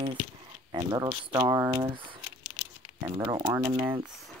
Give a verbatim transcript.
and little stars and little ornaments.